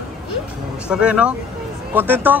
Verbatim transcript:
¿Está bien, no? ¿Contento?